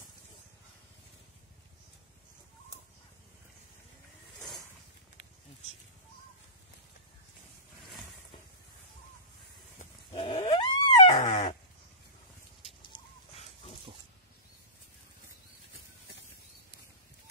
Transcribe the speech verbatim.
(no speech)